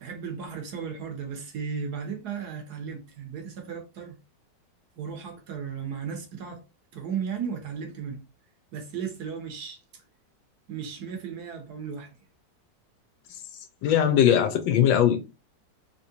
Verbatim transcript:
بحب البحر بسبب الحوار ده. بس بعدين بقى اتعلمت، يعني بقيت اسافر اكتر واروح اكتر مع ناس بتعرف تعوم يعني، واتعلمت منهم. بس لسه اللي هو مش مش مية في المية بعوم لوحدي يعني. ليه يا عم؟ دي على فكره جميله قوي.